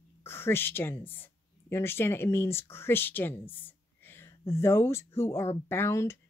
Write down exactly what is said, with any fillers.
Christians. You understand that? It means Christians. Those who are bound